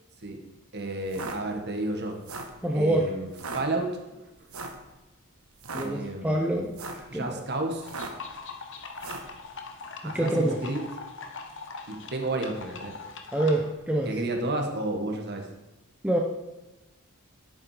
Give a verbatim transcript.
Sí. Eh, a ver, te digo yo. Por favor. Eh, Fallout. Eh, Fallout. Just Cause. ¿Qué otro? Y tengo varios. A ver, ¿qué más? ¿Que quería todas o vos ya sabes? No.